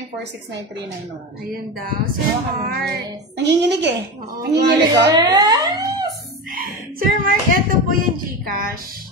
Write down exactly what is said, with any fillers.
four six nine three nine one. Ayun daw. Sir Mark. Nanginginig eh. Oo, nanginginig ko. Yes! Sir Mark, eto po yung Gcash.